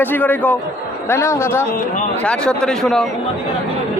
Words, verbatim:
বেশি করে কও তাই না চাচা ষাট সত্তরই শোনাও